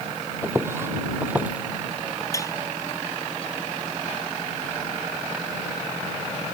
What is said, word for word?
(no speech)